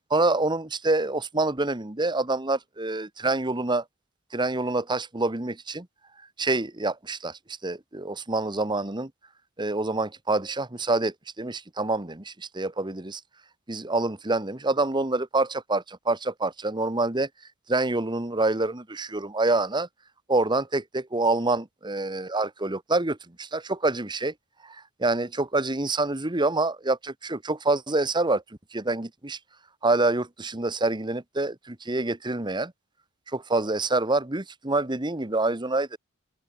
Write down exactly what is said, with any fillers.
Sonra onun işte Osmanlı döneminde adamlar e, tren yoluna tren yoluna taş bulabilmek için şey yapmışlar. İşte Osmanlı zamanının e, o zamanki padişah müsaade etmiş. Demiş ki tamam demiş, işte yapabiliriz. Biz alın filan demiş. Adam da onları parça parça parça parça normalde tren yolunun raylarını düşüyorum ayağına. Oradan tek tek o Alman e, arkeologlar götürmüşler. Çok acı bir şey. Yani çok acı, insan üzülüyor ama yapacak bir şey yok. Çok fazla eser var Türkiye'den gitmiş. Hala yurt dışında sergilenip de Türkiye'ye getirilmeyen çok fazla eser var. Büyük ihtimal dediğin gibi Ayzonay'da